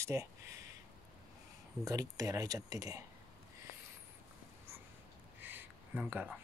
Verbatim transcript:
してガリッとやられちゃってて、なんか